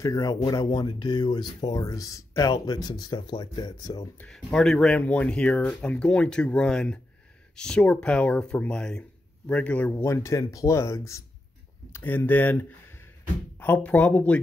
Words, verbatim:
figure out what I want to do as far as outlets and stuff like that. So I already ran one here. I'm going to run shore power for my regular one ten plugs, and then I'll probably